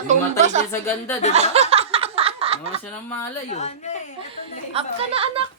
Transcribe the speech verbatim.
Namatay siya sa ganda, di ba? Naman siya ng malay, oh. Up ka na, anak.